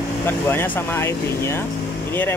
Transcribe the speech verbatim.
Keduanya sama I D-nya. Ini